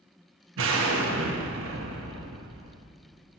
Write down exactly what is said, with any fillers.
(no speech)